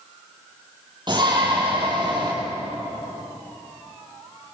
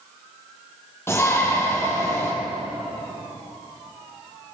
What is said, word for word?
(no speech)